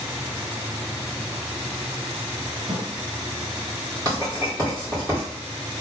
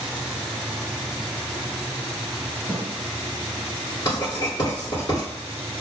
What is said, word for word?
(no speech)